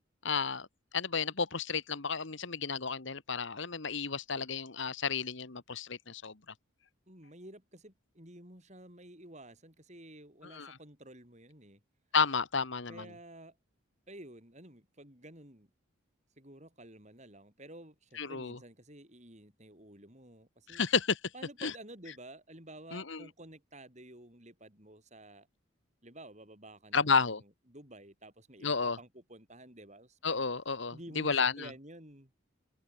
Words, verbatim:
Ah, ano ba 'yun, napo-frustrate lang ba kayo o minsan may ginagawa kayong dahilan para alam mo 'yun, maiiwas talaga yung, ah, sarili niyo ma-frustrate ng sobra? Hmm, mahirap kasi hindi mo siya maiiwasan kasi wala sa Mm. kontrol mo 'yun, eh. Tama, tama naman. Kaya ayun, ano 'pag gano'n siguro kalma na lang. Pero siyempre True. minsan kasi iinit na yung ulo mo kasi paano 'pag ano 'di ba, halimbawa Mm. kung konektado yung lipad mo sa halimbawa bababa ka Trabaho. ng Dubai tapos may iba ka Oo. pang pupuntahan 'di ba, ta's 'pag Oo, oo, hindi 'di mo wala na. nasakyan 'yun